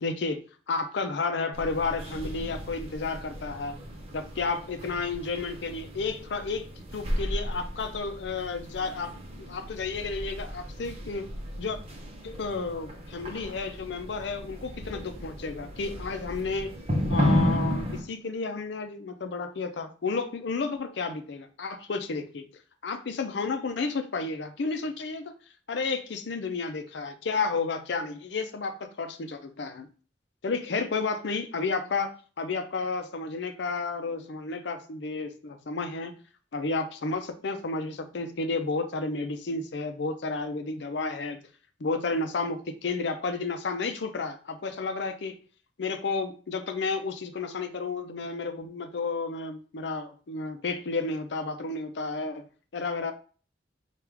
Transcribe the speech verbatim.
देखिए आपका घर है, परिवार है, फैमिली या कोई इंतजार करता है, जबकि आप इतना एंजॉयमेंट के लिए एक थोड़ा एक चूक के लिए आपका तो जा, आप आप तो जाइएगा जाइएगा आपसे जो फैमिली है, जो मेंबर है, उनको कितना दुख पहुंचेगा कि आज हमने आ, इसी के लिए हमने आज मतलब बड़ा किया था, उन लोग उन लोगों पर क्या बीतेगा। आप सोच के देखिए, आप इस भावना को नहीं सोच पाइएगा। क्यों नहीं सोच पाइएगा? अरे किसने दुनिया देखा है, क्या होगा क्या नहीं, ये सब आपका थॉट्स में चलता है। चलिए खैर कोई बात नहीं, अभी आपका अभी आपका समझने का और समझने का समय है, अभी आप समझ सकते हैं, समझ भी सकते हैं। इसके लिए बहुत सारे मेडिसिन है, बहुत सारे आयुर्वेदिक दवा है, बहुत सारे नशा मुक्ति केंद्र। आपका यदि नशा नहीं छूट रहा है, आपको ऐसा लग रहा है कि मेरे को जब तक मैं उस चीज को नशा नहीं करूंगा तो मैं मेरे को मैं तो मैं, मेरा पेट क्लियर नहीं होता, बाथरूम नहीं होता है, मेरा मेरा